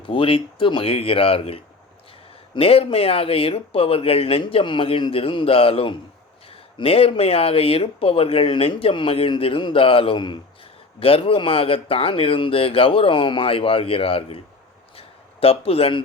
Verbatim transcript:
பூரித்து மகிழ்கிறார்கள். நேர்மையாக இருப்பவர்கள் நெஞ்சம் மகிழ்ந்திருந்தாலும் நேர்மையாக இருப்பவர்கள் நெஞ்சம் மகிழ்ந்திருந்தாலும் கர்வமாகத்தான் இருந்து கௌரவமாய் வாழ்கிறார்கள். தப்பு தண்டனை